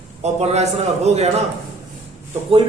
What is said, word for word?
operation अगर हो गया ना तो कोई